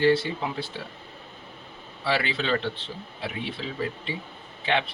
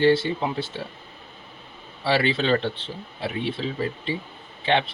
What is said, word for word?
చేసి పంపిస్తే ఆ రీఫిల్ పెట్టచ్చు. ఆ రీఫిల్ పెట్టి క్యాప్స్